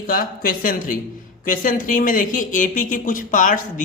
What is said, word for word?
का question three question three में देखिए एपी के कुछ पार्ट्स